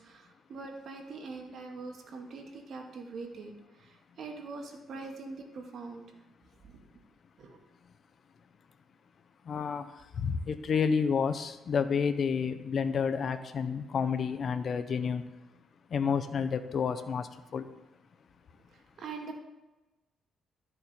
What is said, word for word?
but by the end I was completely captivated. It was surprisingly profound. Uh, it really was the way they blended action, comedy, and uh, genuine emotional depth was masterful. And the